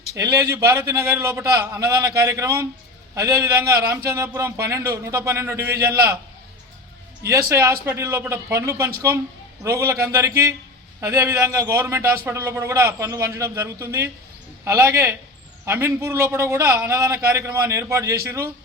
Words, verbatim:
LAG Bharathi Nagar లోపల అన్నదాన కార్యక్రమం, అదేవిధంగా రామచంద్రపురం పన్నెండు నూట పన్నెండు డివిజన్ల ఈఎస్ఐ హాస్పిటల్ లోపల పనులు పంచుకోం రోగులకు అందరికీ, అదేవిధంగా గవర్నమెంట్ హాస్పిటల్ లోపల కూడా పనులు పంచడం జరుగుతుంది. అలాగే అమీన్పూర్ లోపల కూడా అన్నదాన కార్యక్రమాన్ని ఏర్పాటు చేసిర్రు.